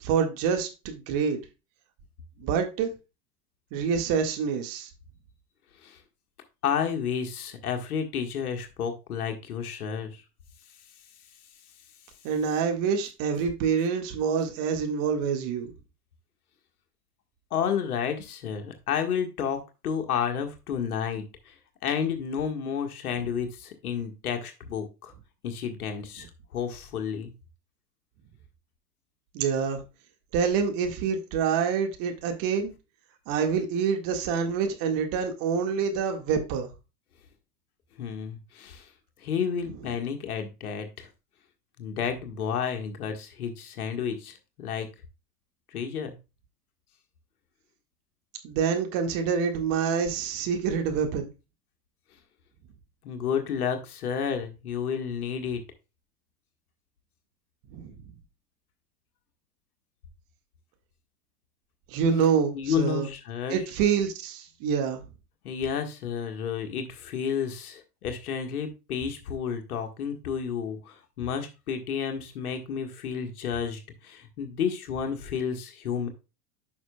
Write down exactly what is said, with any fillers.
for just grade, but recessionist. I wish every teacher spoke like you, sir. And I wish every parents was as involved as you. All right, sir. I will talk to Araf tonight and no more sandwich in textbook incidents, hopefully. Yeah. Tell him if he tried it again, I will eat the sandwich and return only the vapor. Hmm. He will panic at that. That boy gets his sandwich like treasure. Then consider it my secret weapon. Good luck, sir. You will need it. You know, You know, sir. sir. It feels, yeah. Yes, sir. It feels strangely peaceful talking to you. Must P T Ms make me feel judged? This one feels human.